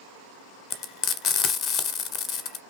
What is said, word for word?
(no speech)